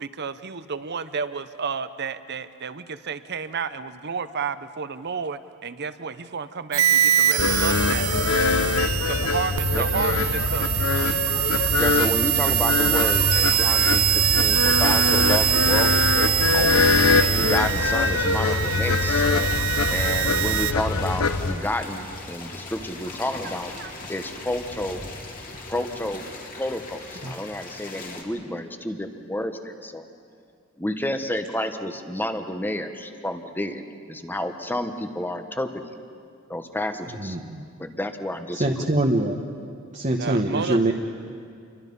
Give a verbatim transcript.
because he was the one that was uh, that that that we could say came out and was glorified before the Lord. And guess what? He's going to come back and get the rest of us back. Because the harvest, the harvest is coming. Yeah, so when you talk about the word in John three sixteen, for God so loved the world that gave his only begotten Son is monophonic. And when we talk about begotten in the scriptures we're talking about, it's proto, proto, protopos. I don't know how to say that in the Greek, but it's two different words there. So we can't say Christ was monogenes from the dead. It's how some people are interpreting those passages. Mm-hmm. But that's where I disagree. Santonio. Santonio, is your name?